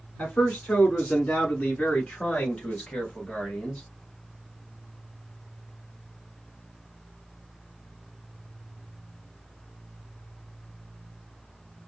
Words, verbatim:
At first, Toad was undoubtedly very trying to his careful guardians.